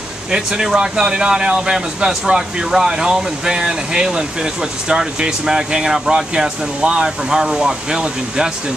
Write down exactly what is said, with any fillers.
It's a new Rock ninety-nine, Alabama's best rock for your ride home, and Van Halen finished what you started. Jason Mack hanging out, broadcasting live from Harbor Walk Village in Destin.